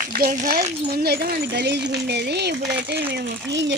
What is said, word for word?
ముందు అయితే మనకి గలీజ్గా ఉండేది, ఇప్పుడైతే మేము క్లీన్